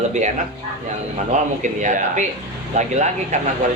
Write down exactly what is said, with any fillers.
Lebih enak yang manual mungkin ya, ya. Tapi lagi-lagi karena gue